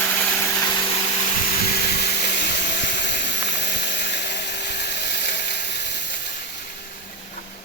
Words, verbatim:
(no speech)